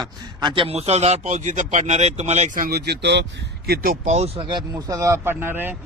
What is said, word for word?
आणि त्या मुसळधार पाऊस जिथं पडणार आहे तुम्हाला एक सांगू इच्छितो की तो पाऊस सगळ्यात मुसळधार पडणार आहे